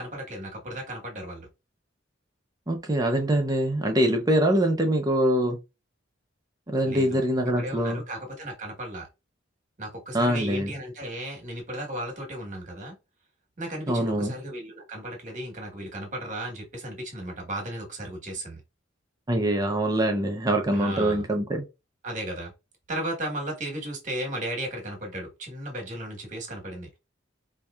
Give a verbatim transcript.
కనపడట్లేదు నాకు. అప్పటిదాకా కనపడ్డారు వాళ్ళు. ఓకే. అదేంటండి? అంటే ఎళ్ళిపోయారా? లేదంటే మీకు లేదంటే ఏం లేదు. జరిగిందక్కడ అక్కడే అసలు? ఉన్నారు. కాకపోతే నాకు కనపడలా. ఆ! నాకొక్కసారిగా అండి. ఏంటి అనంటే, నేనిప్పటిదాకా వాళ్ళతోటే ఉన్నాను కదా! నాకనిపించింది అవును. ఒక్కసారిగా వీళ్ళు నాకు కనపడట్లేదు. ఇంక నాకు వీళ్ళు కనపడరా అని చెప్పేసి అనిపించిందనమాట. బాధనేది ఒకసారిగా వచ్చేసింది. అయ్యయ్యో! అవునులే అండి. ఎవరికన్నా ఉంటది ఆ! ఇంకంతే. అదే గదా! తర్వాత మళ్ళా తిరిగి చూస్తే మా డ్యాడీ అక్కడ కనపడ్డాడు. చిన్న బెజ్జంలో నుంచి ఫేస్ కనపడింది.